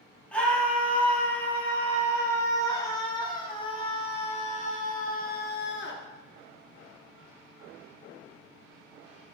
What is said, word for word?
(no speech)